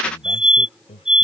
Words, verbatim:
The basket of